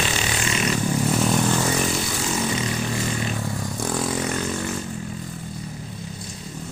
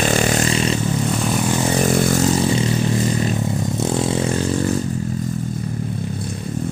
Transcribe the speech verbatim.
(no speech)